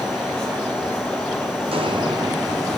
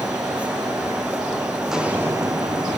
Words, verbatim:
(no speech)